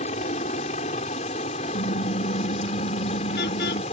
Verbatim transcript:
(no speech)